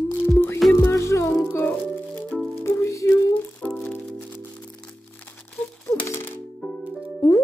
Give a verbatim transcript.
Moje marzonko. Buziu.